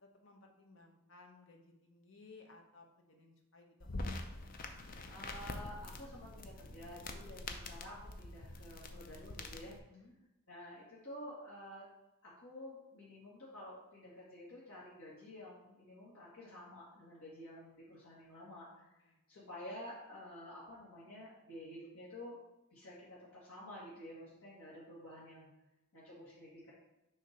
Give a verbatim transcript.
tetap mempertimbangkan gaji tinggi atau pekerjaan yang disukai gitu? Uh, aku sempat pindah kerja, jadi dari sekarang aku pindah ke Pulau Gadung gitu ya. Hmm. Nah itu tuh uh, aku minimum tuh kalau pindah kerja itu cari gaji yang minimum terakhir sama dengan gaji yang di perusahaan yang lama, supaya uh, apa namanya biaya hidupnya itu bisa kita tetap sama gitu ya, maksudnya nggak ada perubahan yang yang cukup signifikan.